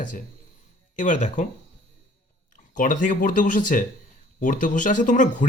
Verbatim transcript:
আছে। এবার দেখো কটা থেকে পড়তে বসেছে, পড়তে বসে আছে তোমরা ঘুরে